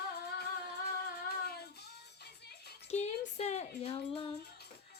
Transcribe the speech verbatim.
Kimse yalan